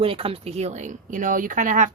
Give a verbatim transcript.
when it comes to healing. You know, you kind of have